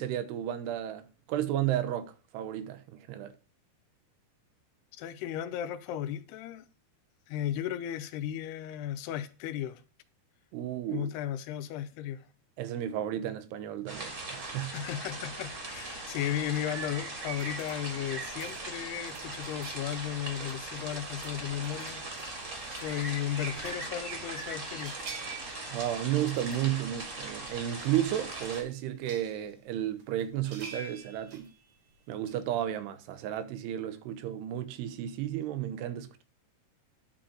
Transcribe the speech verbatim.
sería tu banda, ¿cuál es tu banda de rock favorita en general? ¿Sabes que mi banda de rock favorita? Eh, yo creo que sería Soda Stereo. Me Uh, gusta demasiado Soda Stereo. esa es mi favorita en español también. Sí, mi, mi banda favorita de siempre. Escucho todo su álbum, me sé todas las canciones de memoria. Soy un verdadero fanático de Soda Stereo. Wow, a mí me gusta mucho, mucho. E incluso podría decir que el proyecto en solitario de Cerati me gusta todavía más. A Cerati sí lo escucho muchísimo, me encanta escuchar.